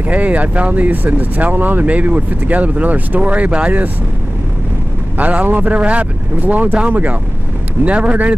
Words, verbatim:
Hey, I found these and just telling them and maybe it would fit together with another story, but I just, I, I don't know if it ever happened. It was a long time ago. Never heard anything.